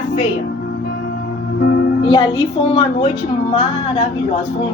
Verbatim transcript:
feia. E ali foi uma noite maravilhosa, foi um